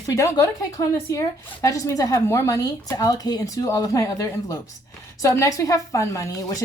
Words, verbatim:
If we don't go to KCON this year, that just means I have more money to allocate into all of my other envelopes. So up next we have fun money, which